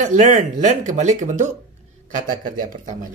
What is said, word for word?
Learn, learn kembali ke bentuk kata kerja pertamanya.